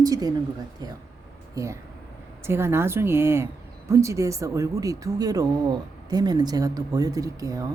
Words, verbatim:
분지되는 것 같아요. 예, 제가 나중에 분지돼서 얼굴이 두 개로 되면은 제가 또 보여드릴게요.